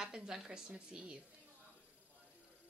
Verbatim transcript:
happens on Christmas Eve?